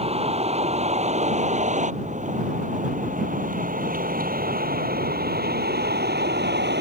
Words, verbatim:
(no speech)